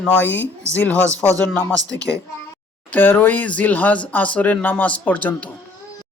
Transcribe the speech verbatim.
নয়ই জিলহজ ফজর নামাজ থেকে তেরোই জিলহজ আসরের নামাজ পর্যন্ত।